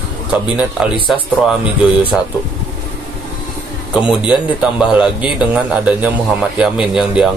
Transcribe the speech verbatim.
Kabinet Alisastro Amijoyo satu. Kemudian ditambah lagi dengan adanya Muhammad Yamin yang dianggap